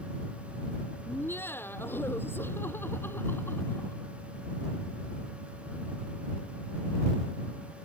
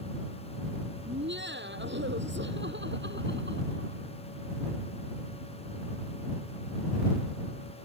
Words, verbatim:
Yes.